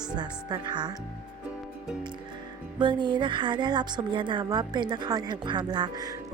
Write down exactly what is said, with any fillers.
Process นะคะเมืองนี้นะคะได้รับสมญานามว่าเป็นนครแห่งความรัก